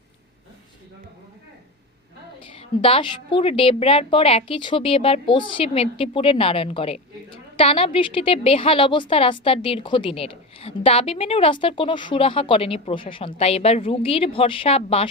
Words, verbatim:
দাসপুর ডেবরার পর একই ছবি এবার পশ্চিম মেদিনীপুরের নারায়ণগড়ে। টানা বৃষ্টিতে বেহাল অবস্থা রাস্তার দীর্ঘদিনের। দাবি মেনেও রাস্তার কোনো সুরাহা করেনি প্রশাসন, তাই এবার রুগীর ভরসা বাঁশ